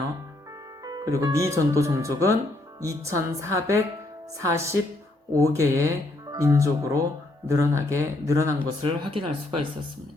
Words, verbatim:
그리고 미전도 종족은 이천사백사십오 개의 민족으로 늘어나게 늘어난 것을 확인할 수가 있었습니다.